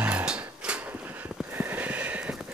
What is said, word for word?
(no speech)